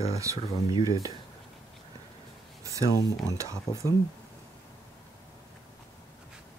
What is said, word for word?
Uh, sort of a muted film on top of them.